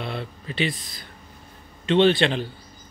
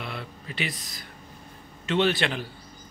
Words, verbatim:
Uh, it is dual channel.